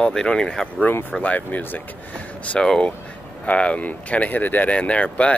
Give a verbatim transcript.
They don't even have room for live music. So um, kind of hit a dead end there. But